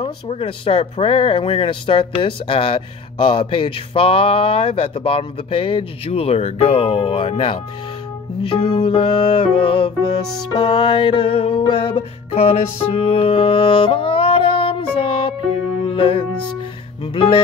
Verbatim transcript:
So we're going to start prayer, and we're going to start this at uh, page five at the bottom of the page. Jeweler, go on now. Jeweler of the spider web, connoisseur of autumn's opulence,